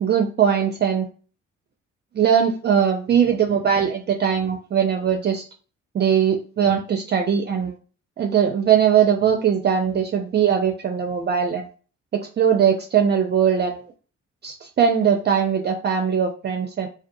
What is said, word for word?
good points and learn uh, be with the mobile at the time of whenever just they want to study, and the whenever the work is done they should be away from the mobile and explore the external world and spend the time with the family or friends and